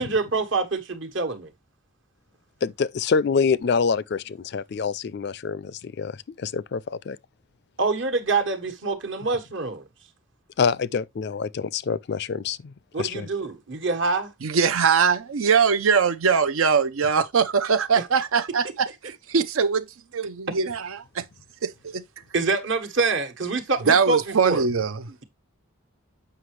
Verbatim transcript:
should your profile picture be telling me? Uh, certainly not a lot of Christians have the all-seeing mushroom as the uh, as their profile pic. Oh, you're the guy that be smoking the mushrooms. Uh, I don't know. I don't smoke mushrooms. What do you do? You get high? You get high? Yo, yo, yo, yo, yo. He said, what you do? You get high? Is that what I'm saying? Because we thought that was funny though.